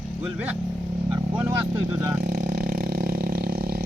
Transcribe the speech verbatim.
गुलब्या, अरे कोण वाचतोय तुझा?